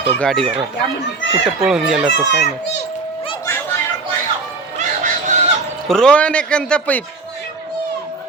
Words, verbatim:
तो गाडीवर कुठं पळून गेला तो काय नाही. रोहन एखादा पैप